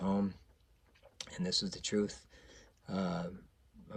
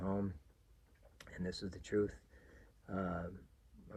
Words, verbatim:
home, and this is the truth. Uh,